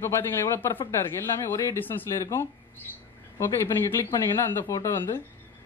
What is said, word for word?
இப்போ பாத்தீங்களா எவ்வளவு பெர்ஃபெக்ட்டா இருக்கு, எல்லாமே ஒரே டிஸ்டன்ஸ்ல இருக்கும். ஓகே, இப்போ நீங்க கிளிக் பண்ணீங்கன்னா அந்த போட்டோ வந்து